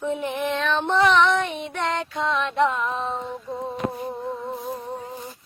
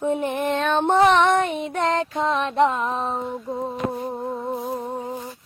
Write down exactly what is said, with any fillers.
স্বপ্নে আমায় দেখা দাও গো।